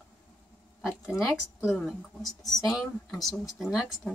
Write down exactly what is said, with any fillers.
But the next blooming was the same, and so was the next, and